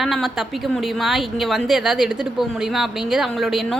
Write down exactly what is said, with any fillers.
நம்ம தப்பிக்க முடியுமா, இங்கே வந்து ஏதாவது எடுத்துகிட்டு போக முடியுமா அப்படிங்கிறது அவங்களுடைய நோ